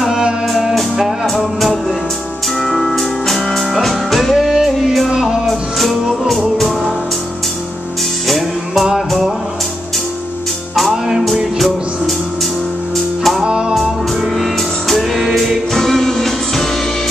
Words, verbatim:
have nothing, but they are so wrong. In my heart I'm rejoicing how we stay true.